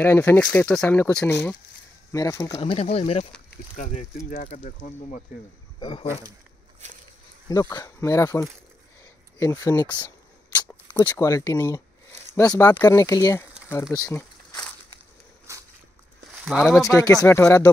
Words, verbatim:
मेरा इन्फिनिक्स के तो सामने कुछ नहीं है। मेरा फोन का मेरा वो है मेरा इसका रेटिंग जाकर देखो तो मथे में लुक मेरा फ़ोन इन्फिनिक्स कुछ क्वालिटी नहीं है, बस बात करने के लिए और कुछ नहीं। बारह बज के इक्कीस मिनट हो रहा है।